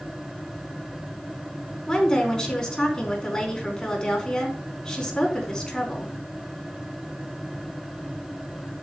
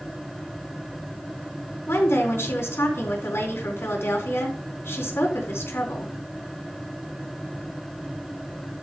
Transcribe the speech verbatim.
One day when she was talking with the lady from Philadelphia, she spoke of this trouble.